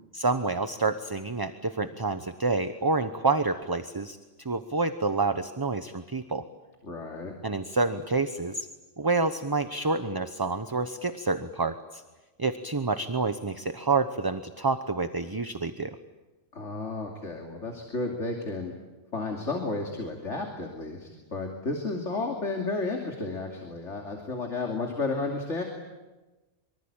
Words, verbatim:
Some whales start singing at different times of day or in quieter places to avoid the loudest noise from people. Right. And in certain cases, whales might shorten their songs or skip certain parts if too much noise makes it hard for them to talk the way they usually do. Okay, well, that's good. They can find some ways to adapt at least. But this has all been very interesting, actually. I, I feel like I have a much better understanding